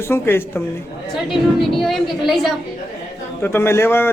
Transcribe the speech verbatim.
શું કહીશ તમને? સર્ટી નો નિયો એમ કે લઈ જાઓ તો તમે લેવા